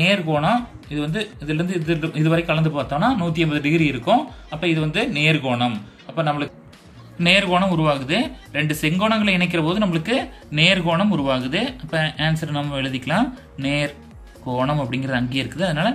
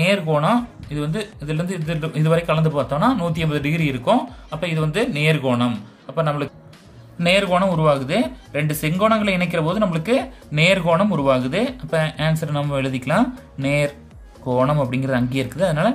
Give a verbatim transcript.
நேர்கோணம் இது வந்து இதுலேருந்து இது இது வரை கலந்து பார்த்தோம்னா நூற்றி ஐம்பது டிகிரி இருக்கும். அப்போ இது வந்து நேர்கோணம். அப்போ நம்மளுக்கு நேர்கோணம் உருவாகுது. ரெண்டு செங்கோணங்களை இணைக்கிற போது நம்மளுக்கு நேர்கோணம் உருவாகுது. அப்போ ஆன்சர் நம்ம எழுதிக்கலாம் நேர் கோணம் அப்படிங்கிறது அங்கேயே இருக்குது. அதனால